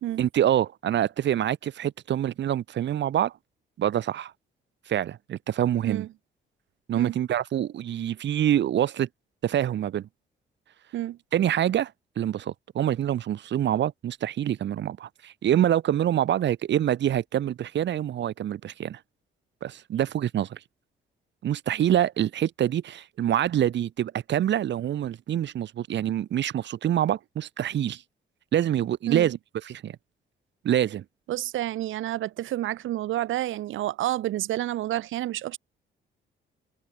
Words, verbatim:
مم. انت اه انا اتفق معاكي في حته، هما الاتنين لو متفاهمين مع بعض يبقى ده صح. فعلا التفاهم مهم، مم. ان هما مم. الاتنين بيعرفوا ي- في وصلة تفاهم ما بينهم. مم. تاني حاجه الانبساط، هما الاتنين لو مش مبسوطين مع بعض مستحيل يكملوا مع بعض. يا اما لو كملوا مع بعض هيك... يا اما دي هتكمل بخيانه، يا اما هو هيكمل بخيانه. بس ده في وجهه نظري. مستحيله الحته دي، المعادله دي تبقى كامله لو هما الاتنين مش مظبوط، يعني مش مبسوطين مع بعض. مستحيل. لازم يبقى مم. لازم يبقى في خيانه. لازم. بص، يعني انا بتفق معاك في الموضوع ده. يعني هو اه بالنسبه لي انا موضوع الخيانه مش اوبشن.